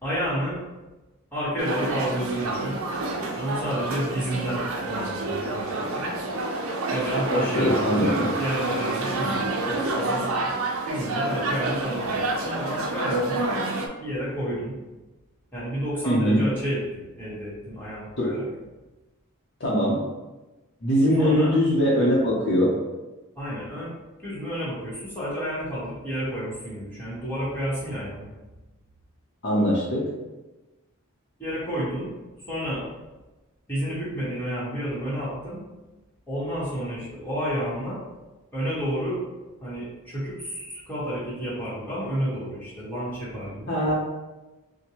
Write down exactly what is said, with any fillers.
Ayağının arkaya doğru kaldırdığını düşün. Bunu sadece dizinden bir yere koydun. Yani bir doksan derece açı elde ettin ayağını koyarak. Tamam. Dizim önü düz ve öne bakıyor. Aynen. Düz ve öne bakıyorsun. Sadece ayağını kaldırıp bir yere koymuşsun gibi düşün. Yani duvara koyarsın yani. Anlaştık. Bir yere koydun. Sonra dizini bükmediğin ayağını bir adım öne attın. Ondan sonra işte o ayağınla öne doğru hani çöküp squat hareketi yapardık ama öne doğru işte lunge yapardık. Ha.